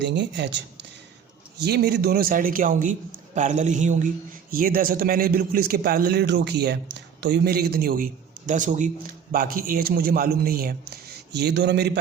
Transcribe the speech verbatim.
देंगे एच। ये मेरी दोनों साइडें क्या होंगी, पैरेलल ही होंगी। ये दस है तो मैंने बिल्कुल इसके पैरेलल ही ड्रॉ किया है, तो ये मेरी कितनी होगी, दस होगी। बाकी एच मुझे मालूम नहीं है, ये दोनों मेरी